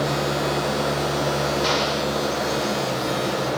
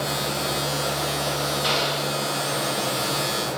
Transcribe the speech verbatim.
(no speech)